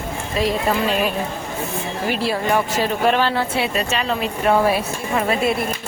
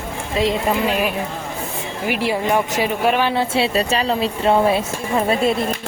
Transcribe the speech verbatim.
તો એ તમને video vlog શરૂ કરવાનો છે. તો ચાલો મિત્રો હવે શ્રીફળ વધેરી